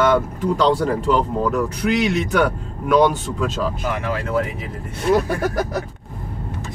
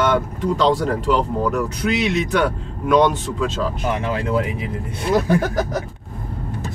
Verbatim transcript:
Um, two thousand twelve model, three litre non-supercharged. Ah, now I know what engine it is.